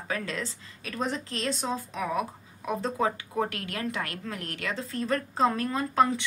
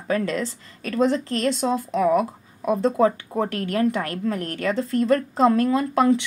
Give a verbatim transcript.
happened is, it was a case of ague of the quotidian type malaria, the fever coming on punctual